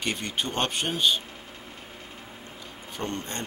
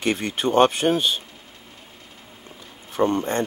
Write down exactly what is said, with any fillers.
give you two options from Android.